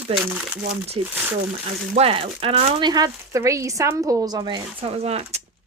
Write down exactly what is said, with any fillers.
husband wanted some as well, and I only had three samples of it, so I was like,